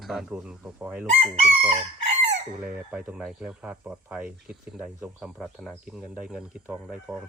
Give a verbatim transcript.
บ้านรุนก็ขอให้หลวงปู่คุ้มครองดูแลไปตรงไหนแคล้วคลาดปลอดภัยคิดสิ่งใดสมคำปรารถนาคิดเงินได้เงินคิดทองได้ทอง